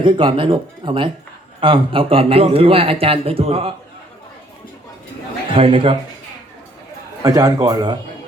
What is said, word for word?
ขึ้นก่อนไหมลูกเอาไหมเอาเอาก่อนไหมหรือว่าอาจารย์ไปทูลใครนะครับอาจารย์ก่อนเหรอ